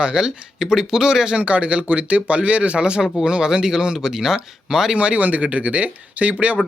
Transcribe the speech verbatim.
இப்படி புது ரேஷன் கார்டுகள் குறித்து பல்வேறு சலசலப்புகளும் வதந்திகளும் வந்து பார்த்திங்கன்னா மாறி மாறி வந்துக்கிட்டு இருக்குது. ஸோ இப்படியாப்பட்ட